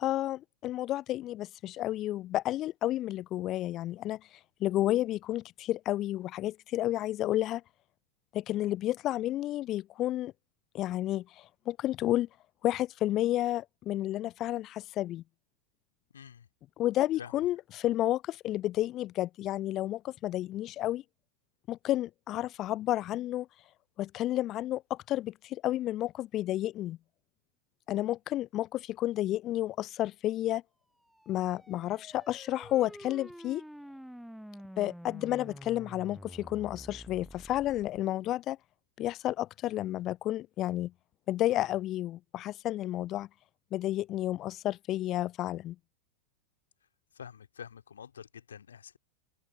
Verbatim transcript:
آه، الموضوع ضايقني بس مش أوي، وباقلل أوي من اللي جوايا، يعني أنا اللي جوايا بيكون كتير أوي، وحاجات كتير أوي عايزة أقولها، لكن اللي بيطلع مني بيكون يعني ممكن تقول واحد في المِيّة من اللي أنا فعلًا حاسة بيه، إمم، وده فاهمِك. بيكون في المواقف اللي بتضايقني بجد، يعني لو موقف ما ضايقنيش أوي ممكن أعرف أعبّر عنه وأتكلم عنه أكتر بكتير أوي من موقف بيضايقني، أنا ممكن موقف يكون ضايقني وأثّر فيّا ما ما أعرفش أشرحه وأتكلّم فيه بقد ما أنا باتكلّم على موقف يكون ما أثّرش فيّا، ففعلًا الموضوع ده بيحصل أكتر لمّا باكون يعني متضايقة أوي وحاسة إن الموضوع مضايقني ومأثّر فيّا فعلًا. فاهمِك، فاهمِك ومقدّر جدًا إحساسِك.